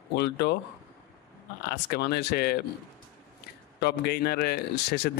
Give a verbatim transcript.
উল্টো আজকে মানে সে টপ গেইনারে শেষের